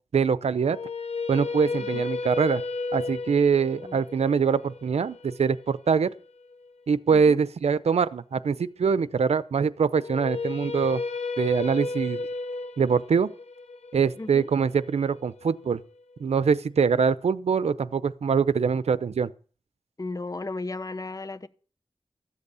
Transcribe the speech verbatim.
de localidad, pues no pude desempeñar mi carrera. Así que al final me llegó la oportunidad de ser Sport Tagger y pues decidí tomarla. Al principio de mi carrera más de profesional en este mundo de análisis deportivo, este, Ujú. comencé primero con fútbol. No sé si te agrada el fútbol o tampoco es como algo que te llame mucho la atención. No, no me llama nada la atención.